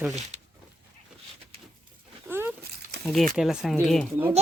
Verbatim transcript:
थोडी घे त्याला सांग घे.